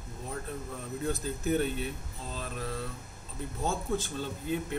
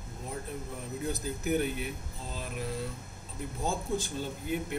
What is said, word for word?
What videos देखते रहिए। और अभी बहुत कुछ मतलब ये